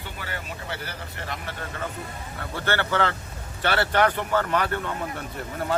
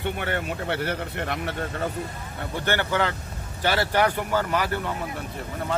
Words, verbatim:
સોમવારે મોટે ભાઈ ધજા કરશે, રામનગર ચડાવશું. બધાને ફરાળ ચારે ચાર સોમવાર મહાદેવનું આમંત્રણ છે. મને